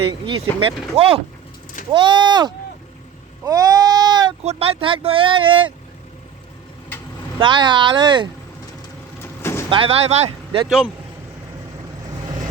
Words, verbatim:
อีกยี่สิบเมตรโอ้โอ้โอ้ขุดใบแท็กตัวเองอีกตายหาเลยไปไปไปเดี๋ยวจม